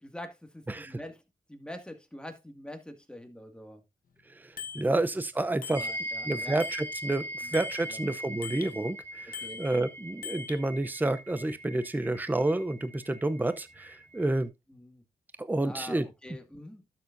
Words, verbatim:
du sagst, das ist die Mes die Message du hast die Message dahinter so. Ja, es ist einfach Ja, ja, 'ne ja. wertschätzende Ja. wertschätzende Formulierung, Okay. äh, indem man nicht sagt: „Also, ich bin jetzt hier der Schlaue und du bist der Dummbatz.“ Äh, Mhm. und, Ah, äh okay. Mhm.